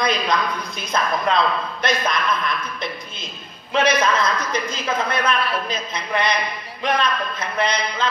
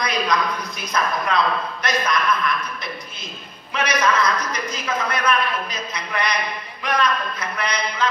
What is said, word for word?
ให้หลังศีรษะของเราได้สารอาหารที่เต็มที่เมื่อได้สารอาหารที่เต็มที่ก็ทำให้รากผมเนี่ยแข็งแรงเมื่อรากผมแข็งแรง